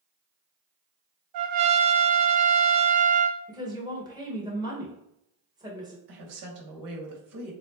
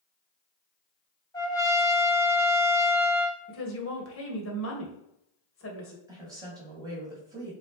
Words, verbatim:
Because you won't pay me the money, said Missus I have sent him away with a flea.